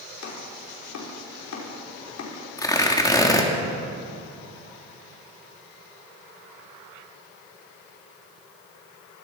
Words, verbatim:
(no speech)